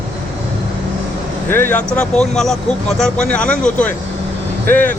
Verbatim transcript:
हे यात्रा पाहून मला खूप मधारपणे आनंद होतोय. हे